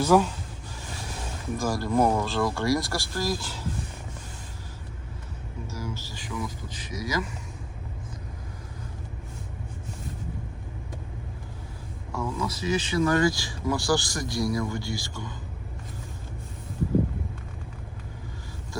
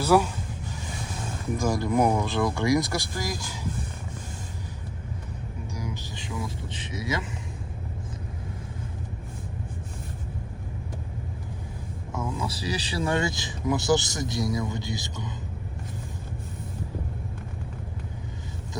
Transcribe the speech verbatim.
Далі мова вже українська стоїть. Дивимося, що у нас тут ще є. А у нас є ще навіть масаж сидіння водійського.